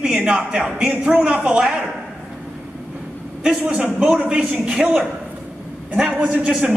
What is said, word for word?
being knocked out, being thrown off a ladder. This was a motivation killer. And that wasn't just a